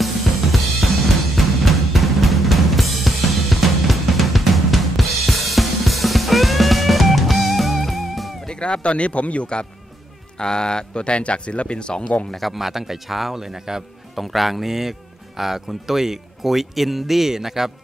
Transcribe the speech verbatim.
ครับตอนนี้ผมอยู่กับตัวแทนจากศิลปินสองวงนะครับมาตั้งแต่เช้าเลยนะครับตรงกลางนี้คุณตุ้ยกุยอินดี้นะครับ